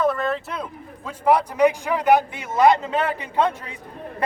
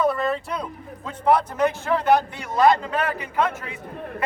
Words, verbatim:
too, which fought to make sure that the Latin American countries